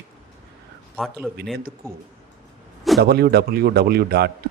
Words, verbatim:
పాటలు వినేందుకు W W W dot